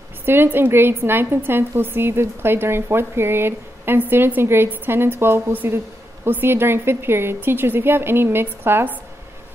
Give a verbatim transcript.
Students in grades ninth and tenth will see the play during fourth period, and students in grades ten and twelve will see, the, will see it during fifth period. Teachers, if you have any mixed class,